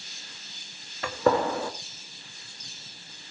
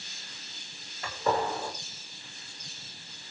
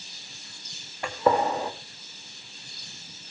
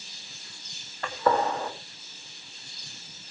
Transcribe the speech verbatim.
(no speech)